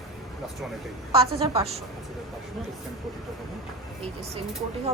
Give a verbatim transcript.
Last one এটাই পাঁচ হাজার পাঁচশো। পাঁচ হাজার পাঁচশো সেম কোটি হবে, এই যে সেম কোটি হবে।